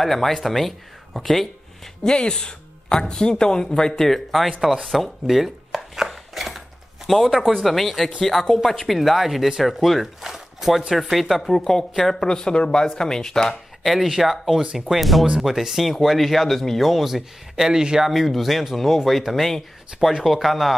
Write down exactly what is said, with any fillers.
trabalha mais também, ok? E é isso. Aqui então vai ter a instalação dele. Uma outra coisa também é que a compatibilidade desse air cooler pode ser feita por qualquer processador basicamente, tá? L G A onze cinquenta, onze cinquenta e cinco, L G A dois mil e onze, L G A mil e duzentos, o novo aí também. Você pode colocar na